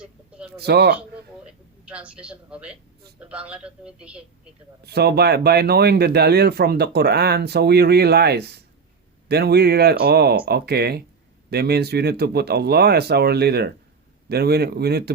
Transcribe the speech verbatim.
So translation hobe, so Banglata tumi dekhe nite paro. So by by knowing the dalil from the Quran, so we realize, then we realize, oh, okay, that means we need to put Allah as our leader. Then we we need to